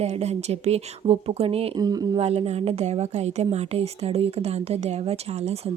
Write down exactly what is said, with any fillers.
Dad అని చెప్పి ఒప్పుకొని వాళ్ళ నాన్న దేవాకి అయితే మాట ఇస్తాడు. ఇక దాంతో దేవ చాలా